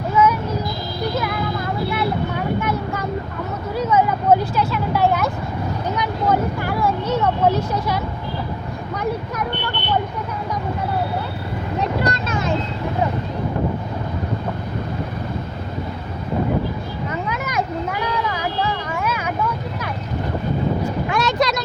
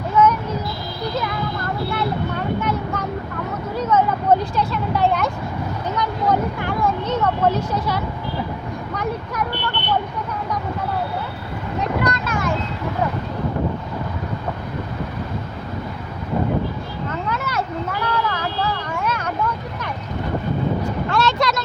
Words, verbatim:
మామిడికాయలు మామిడికాయలు ఇంకా అమ్ముతురు. ఇలా పోలీస్ స్టేషన్ ఉంటాయి గాయస్. ఇంకా పోలీస్ కారు ఉంది. ఇక పోలీస్ స్టేషన్ మళ్ళీ ఇచ్చారు ఒక పోలీస్ స్టేషన్ ఉంటుంది. ఇక్కడ మెట్రో అంట గాయస్. మెట్రో అంగడి గాయస్. ముందర ఆటో అదే ఆటో వచ్చింది గాయస్. అదే ఇచ్చారు.